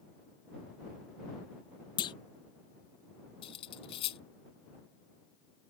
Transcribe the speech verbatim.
(no speech)